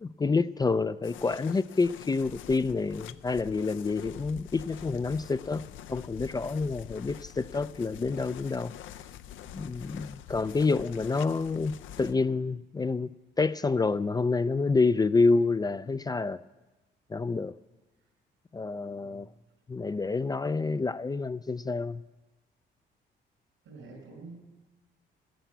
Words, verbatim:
Team lead thường là phải quản hết cái queue của team này, ai làm gì làm gì thì cũng ít nhất cũng phải nắm status, không cần biết rõ nhưng mà phải biết status là đến đâu đến đâu. Còn cái vụ mà nó tự nhiên em test xong rồi mà hôm nay nó mới đi review là thấy sai rồi, là không được. Uh, này để nói lại với anh xem sao.